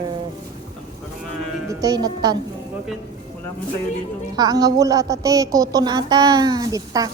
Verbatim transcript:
Dito ay natan. Bakit? Wala akong sayo dito. Haang nga wala ata te. Koton ata. Dita.